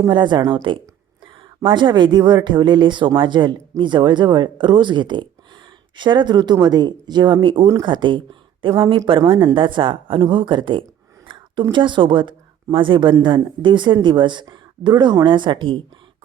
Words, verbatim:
मला जाणवते. माझ्या वेदीवर ठेवलेले सोमाजल मी जवळजवळ रोज घेते. शरद ऋतूमध्ये जेव्हा मी ऊन खाते तेव्हा मी परमानंदाचा अनुभव करते. तुमच्यासोबत माझे बंधन दिवसेंदिवस दृढ होण्यासाठी